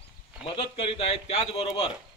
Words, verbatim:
मदत करीत आहेत. त्याचबरोबर